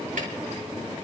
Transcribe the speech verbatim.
(no speech)